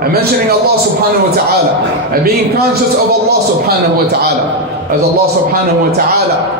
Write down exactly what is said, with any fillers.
And mentioning Allah subhanahu wa ta'ala and being conscious of Allah subhanahu wa ta'ala. As Allah subhanahu wa ta'ala